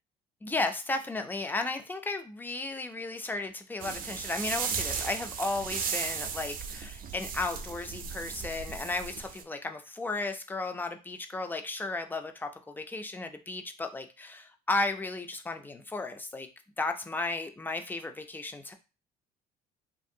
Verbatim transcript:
Yes, definitely, and I think I really, really started to pay a lot of attention I mean, I will say this, I have always been, like, an outdoorsy person, and I always tell people, like, "I'm a forest girl, not a beach girl," like, sure, I love a tropical vacation at a beach, but, like, I really just wanna be in the forest, like, that's my my favorite vacation ti